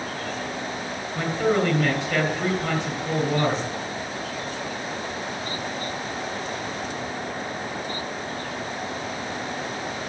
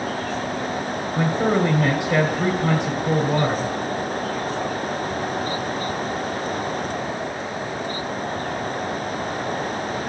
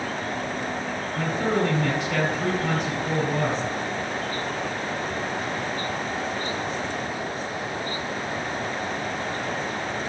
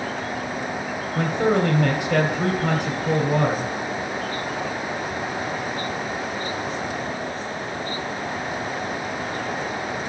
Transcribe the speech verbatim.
When thoroughly mixed, add three pints of cold water.